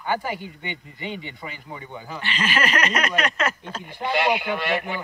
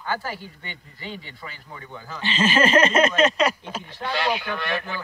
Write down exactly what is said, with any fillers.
I think he's a bit diseased in friends more than what, huh? Anyway, if you decide to walk up to that little